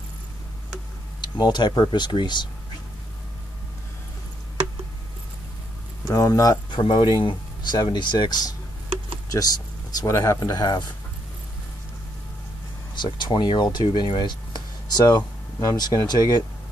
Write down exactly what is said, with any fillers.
multi-purpose grease. No, I'm not promoting seventy-six, just it's what I happen to have. It's like a twenty year old tube anyways. So I'm just going to take it,